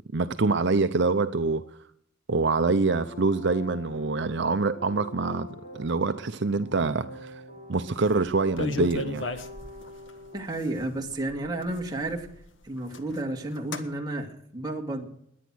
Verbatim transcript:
مكتوم عليا كده اهوت و... وعليا فلوس دايما، ويعني عمرك عمرك ما لو تحس ان انت مستقر شويه ماني جو ماديا يعني. خمسة وعشرين. دي حقيقة، بس يعني انا انا مش عارف المفروض علشان اقول ان انا بقبض